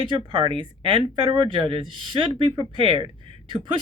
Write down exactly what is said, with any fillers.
major parties and federal judges should be prepared to push